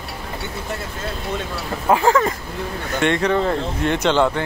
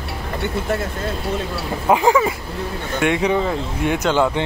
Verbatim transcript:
अभी खुलता कैसे है? देख रहे हो गाइस, ये चलाते हैं